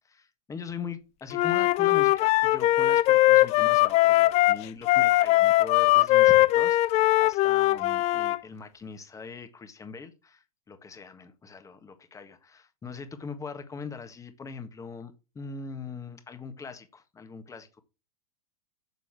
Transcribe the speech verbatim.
Ven, yo soy muy, así como la- con la música, yo con las películas soy demasiado crossover. A mí lo que me caiga me puedo ver desde un Shrek dos hasta mm, eh, El Maquinista de Christian Bale, lo que sea, men, o sea, lo, lo que caiga. No sé, tú qué me puedas recomendar así, por ejemplo, mm, algún clásico, algún clásico.